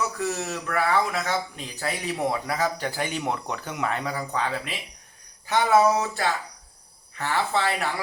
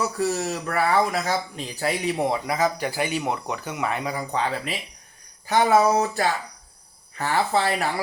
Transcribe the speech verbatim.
ก็คือเบราว์นะครับนี่ใช้รีโมทนะครับจะใช้รีโมทกดเครื่องหมายมาทางขวาแบบนี้ถ้าเราจะหาไฟล์หนัง